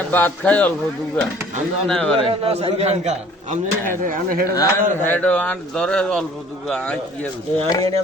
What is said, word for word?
ভাত খাই অল্প দুগা ধরে অল্প দুগা